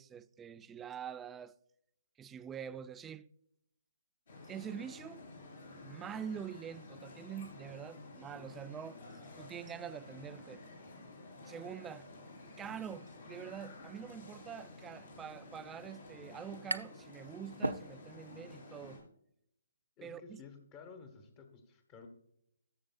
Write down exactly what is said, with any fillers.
este, enchiladas, que si huevos y así. El servicio, malo y lento, te atienden de verdad mal, o sea, no, no tienen ganas de atenderte. Segunda, caro, de verdad, a mí no me importa ca- pa- pagar este, algo caro si me gusta, si me atienden bien y todo. Es Pero que si es caro, necesita justificar